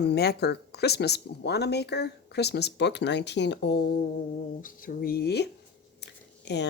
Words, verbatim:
Maker Christmas, Wanamaker Christmas book, nineteen oh three. And